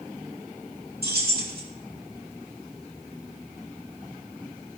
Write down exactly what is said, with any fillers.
(no speech)